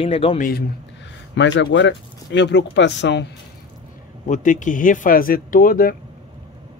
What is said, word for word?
bem legal mesmo. Mas agora minha preocupação, vou ter que refazer toda